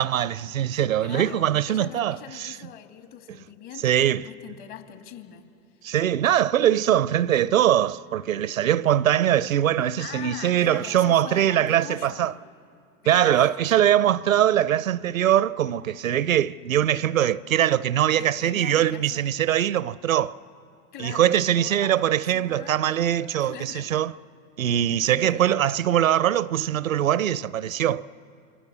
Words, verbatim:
mal, es sincero. Lo dijo cuando yo no estaba. Sí. Te enteraste el chisme. Sí, nada, después lo hizo enfrente de todos, porque le salió espontáneo decir, bueno, ese cenicero que yo mostré la clase pasada. Claro, ella lo había mostrado en la clase anterior, como que se ve que dio un ejemplo de qué era lo que no había que hacer y vio el, mi cenicero ahí y lo mostró. Claro. Y dijo, este cenicero, por ejemplo, está mal hecho, qué sé yo. Y se ve que después, así como lo agarró, lo puso en otro lugar y desapareció.